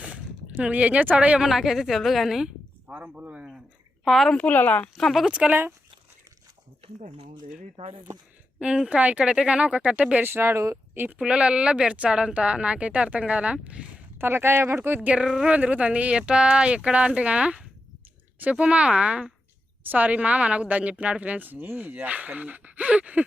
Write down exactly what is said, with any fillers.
ఏం చేస్తాడో ఏమో నాకైతే తెలియదు కానీ ఫారం పూలలా కంప గుచ్చుకలే ఇంకా ఇక్కడైతే కానీ ఒక కట్టె బెరిచినాడు. ఈ పుల్లలల్లా బెరిచాడంట. నాకైతే అర్థం కాల. తలకాయ మటుకు గిర్ర తిరుగుతుంది. ఎట్లా ఎక్కడ అంటే కానీ చెప్పు మామ. సారీ మామ నాకు దాన్ని చెప్పినాడు ఫ్రెండ్స్.